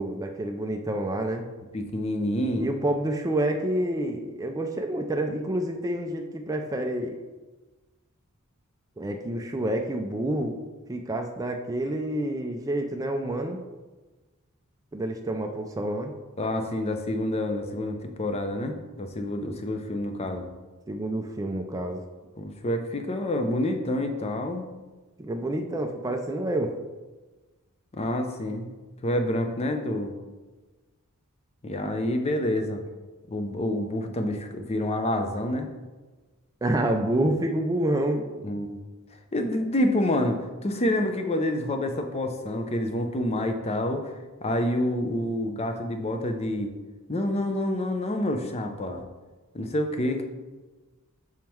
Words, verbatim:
daquele bonitão lá, né? Pequenininho. E o pop do Shrek, eu gostei muito. Era, inclusive tem gente que prefere é, que o Shrek, o burro, ficasse daquele jeito, né? Humano. Quando eles tomam a poção lá. Ah, assim, da segunda, da segunda temporada, né? Do segundo, do segundo filme, no caso. Segundo filme, no caso. O Shrek fica bonitão e tal. Fica bonitão, fica parecendo eu. Ah, sim. Tu é branco, né, tu? E aí, beleza. O, o burro também vira uma alazão, né? Ah, burro fica o burrão. Hum. E, tipo, mano, tu se lembra que quando eles roubam essa poção, que eles vão tomar e tal, aí o, o gato de bota de... Não, não, não, não, não, meu chapa. Não sei o que.